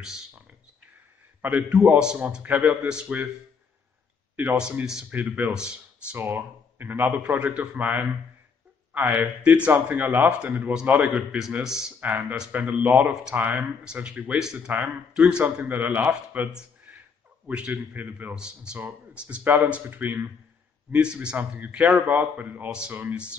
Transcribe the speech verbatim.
on it. But I do also want to caveat this with, it also needs to pay the bills. So in another project of mine, I did something I loved and it was not a good business, and I spent a lot of time, essentially wasted time, doing something that I loved, but which didn't pay the bills. And so it's this balance between, it needs to be something you care about, but it also needs